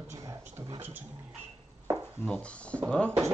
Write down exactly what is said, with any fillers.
Czy to większe, czy nie mniejsze? No, no.